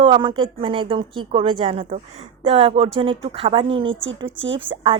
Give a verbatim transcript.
তো আমাকে মানে একদম কি করবে জানো তো। তো ওর জন্য একটু খাবার নিয়ে নিচ্ছি, একটু চিপস আর